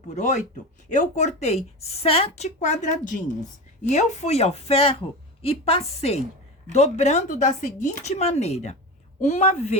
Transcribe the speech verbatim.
por oito, eu cortei sete quadradinhos. E eu fui ao ferro e passei, dobrando da seguinte maneira. Uma vez